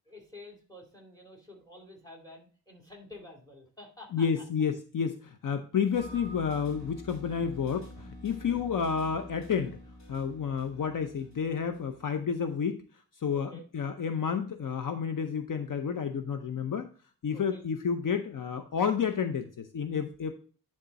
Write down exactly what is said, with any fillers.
a salesperson, you know, should always have an incentive as well. Yes, yes, yes. Uh, previously, uh, which company I worked, if you uh, attend uh, uh, what I say, they have uh, five days a week. So uh, Okay. uh, a month, uh, how many days you can calculate? I do not remember. If uh, Okay. if you get uh, all the attendances in a, a